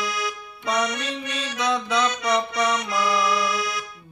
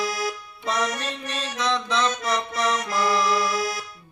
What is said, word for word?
पानी नी दा दा पापा माँ